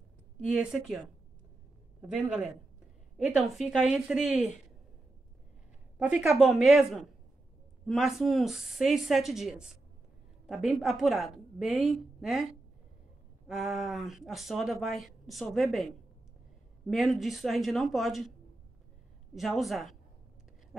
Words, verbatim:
e esse aqui, ó. Tá vendo, galera? Então, fica entre... Pra ficar bom mesmo, no máximo uns seis, sete dias. Tá bem apurado. Bem, né? A, a soda vai dissolver bem. Menos disso a gente não pode já usar.